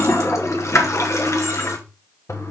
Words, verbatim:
(no speech)